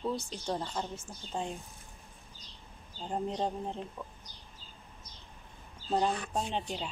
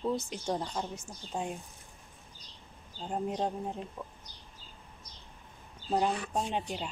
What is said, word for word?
Tapos ito, naka-harvest na po tayo. Marami-rami na rin po. Marami pang natira.